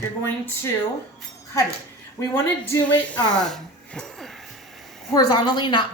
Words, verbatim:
you're going to cut it. We want to do it um, horizontally, not